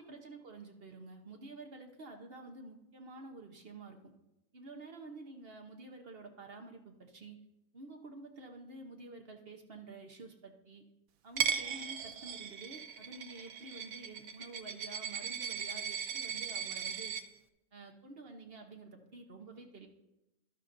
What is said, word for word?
பிரச்சனை குறைஞ்சு போயிருங்க. முதியவர்களுக்கு அதுதான் வந்து முக்கியமான ஒரு விஷயமா இருக்கும். இவ்வளோ நேரம் வந்து நீங்க முதியவர்களோட பராமரிப்பு பற்றி, உங்க குடும்பத்துல வந்து முதியவர்கள் ஃபேஸ் பண்ற இஷ்யூஸ் பத்தி, அவங்களுக்கு என்ன கஷ்டம் இருந்தது, அதை நீங்க எப்படி வந்து எ- உணவு வழியா, மருந்து வழியா எப்படி வந்து அவங்கள வந்து அஹ், கொண்டு வந்தீங்க அப்படிங்கிறத பத்தி ரொம்பவே தெளி